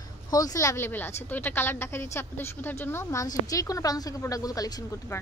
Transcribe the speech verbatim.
Wholesale available আছে। তো এটা কালার দেখা দিচ্ছি আপনাদের সুবিধার জন্য, মানুষের যে কোনো প্রান্ত থেকে প্রোডাক্টগুলো কালেকশন করতে পারেন।